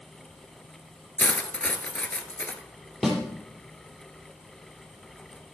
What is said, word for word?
(no speech)